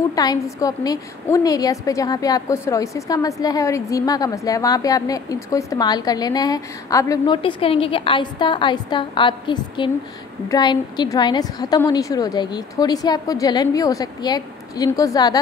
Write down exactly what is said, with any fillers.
Two times इसको अपने उन एरियाज़ पे जहाँ पे आपको सोराइसिस का मसला है और एक्जिमा का मसला है वहाँ पे आपने इसको इस्तेमाल कर लेना है। आप लोग नोटिस करेंगे कि आहिस्ता आहिस्ता आपकी स्किन ड्राई की ड्राइनेस ख़त्म होनी शुरू हो जाएगी। थोड़ी सी आपको जलन भी हो सकती है, जिनको ज़्यादा